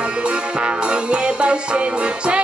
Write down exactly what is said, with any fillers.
Nie bał się niczego.